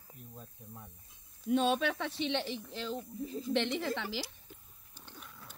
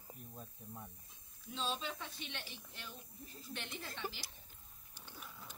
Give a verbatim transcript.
y Guatemala. No, pero está Chile y eh, Belice también.